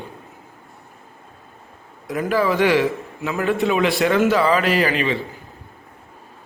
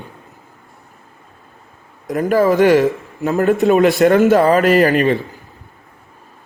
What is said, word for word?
ரெண்டாவது, நம்மிடத்தில் உள்ள சிறந்த ஆடையை அணிவது.